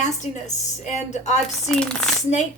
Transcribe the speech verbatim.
nastiness, and I've seen snake